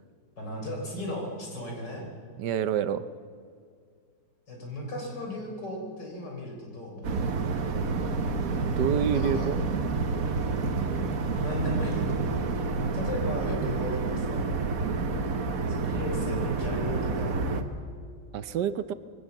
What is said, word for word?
あの、じゃあ次の質問いくね。いや、やろうやろう。えっと、昔の流行って今見るとどう思う？どういう流行？何でもいい。例えば、よく言われるのさ、人生のギャルとか。あ、そういうこと？